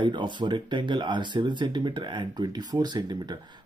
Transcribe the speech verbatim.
Side of a rectangle are seven centimeters and twenty-four centimeters.